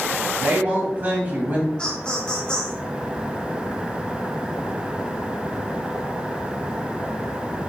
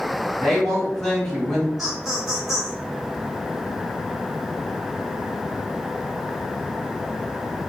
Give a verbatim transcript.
They won't thank you when...